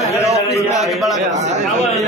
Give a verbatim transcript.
आगे बढ़ा